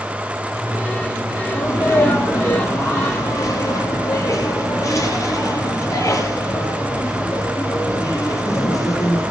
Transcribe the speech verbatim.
(no speech)